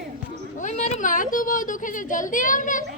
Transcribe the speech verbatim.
ઓય મારું માથું બહુ દુખે છે, જલ્દી આવ ને.